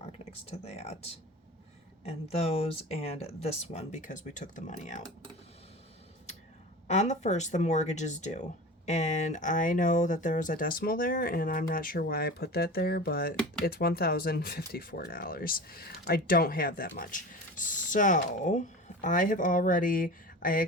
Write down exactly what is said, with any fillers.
mark next to that. And those and this one because we took the money out. On the first, the mortgage is due. And I know that there's a decimal there, and I'm not sure why I put that there, but it's one thousand fifty-four dollars. I don't have that much. So I have already, I